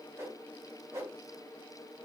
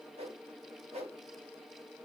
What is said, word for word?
(no speech)